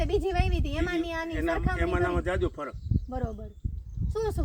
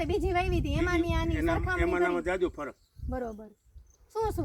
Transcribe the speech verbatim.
બીજી વાવી હતી એમાંની આની સરખામણી એમાં જાજો ફરક બરોબર શું શું